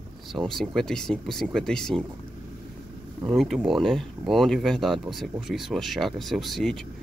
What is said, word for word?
São cinquenta e cinco por cinquenta e cinco. Muito bom, né? Bom de verdade pra você construir sua chácara, seu sítio.